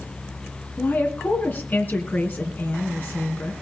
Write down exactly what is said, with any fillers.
"Why, of course," answered Grace and Anne in the same breath.